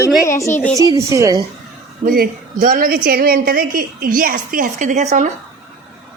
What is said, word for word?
सीधे सीधे मुझे दोनों के चेहरे में अंतर है कि ये हंसती हंस के दिखा सोना